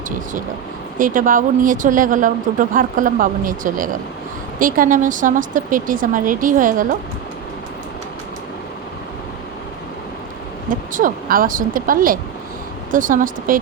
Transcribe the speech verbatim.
চেয়েছিল। তো এটা বাবু নিয়ে চলে গেল, দুটো ভার করলাম, বাবু নিয়ে চলে গেল। তো এখানে আমার সমস্ত পেটিস আমার রেডি হয়ে গেল। দেখছো, আওয়াজ শুনতে পারলে? তো সমস্ত